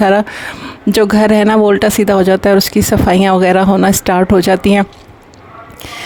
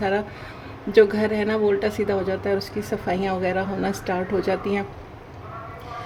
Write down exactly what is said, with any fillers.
सारा जो घर है ना वो उल्टा सीधा हो जाता है और उसकी सफाइयाँ वगैरह होना स्टार्ट हो जाती हैं।